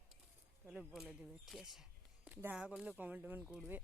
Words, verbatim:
তাহলে বলে দেবে, ঠিক আছে? দেখা করলে কমেন্ট টমেন্ট করবে।